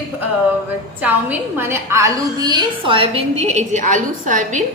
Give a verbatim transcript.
chowmein মানে আলু দিয়ে সয়াবিন দিয়ে, এই যে আলু সয়াবিন